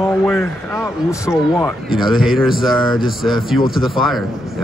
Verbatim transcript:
all way out, so what? You know, the haters are just uh, fuel to the fire.